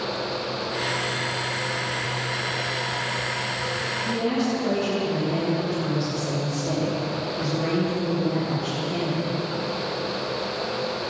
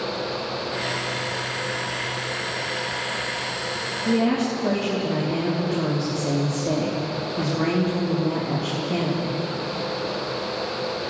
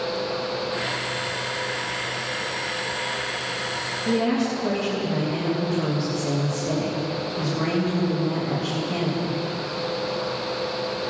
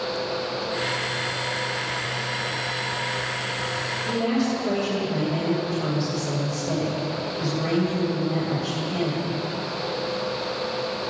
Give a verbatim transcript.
We asked the question behind Edward Jones's sad mistake. His brain drew the line up chicanery.